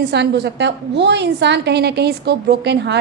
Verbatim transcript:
इंसान बोल सकता है, वो इंसान कहीं ना कहीं इसको ब्रोकन हार्ट